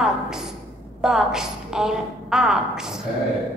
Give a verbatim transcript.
Box, box, and ox. Okay.